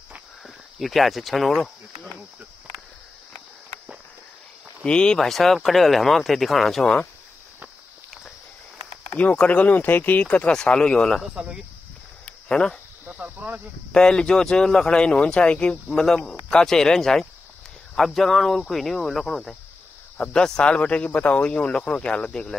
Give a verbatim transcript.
ये क्या है छनोड़ो ये भाई साहब कड़गल हम आप थे दिखाना छो हाँ ये वो कड़गल थे कि कत का साल हो गया वाला है ना पहले जो जो लखड़ा इन होना चाहिए कि मतलब काचे रहना चाहिए अब जगान और कोई नहीं लखनऊ थे अब दस साल बैठे कि बताओ यूं लखनऊ की हालत देख ले।